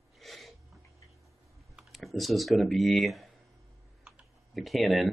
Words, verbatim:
This is going to be the Canon